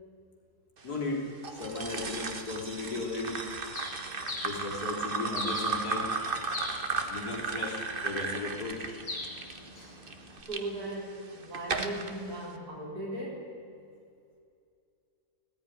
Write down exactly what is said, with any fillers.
No need for my responsibility already. This workshop should be handled sometime. Leave them fresh for the rest of the course. So that why would you become outdated?